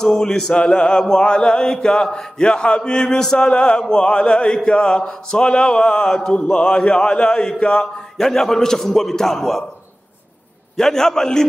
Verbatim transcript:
رسول سلام عليك يا حبيبي سلام عليك صلوات الله عليك. Yani hapa nimeshafungua mitambo hapa. Yani hapa